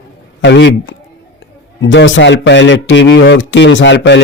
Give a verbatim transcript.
अभी दो साल पहले टीवी हो, तीन साल पहले